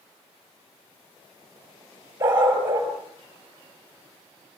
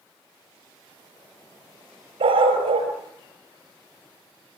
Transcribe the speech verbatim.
(no speech)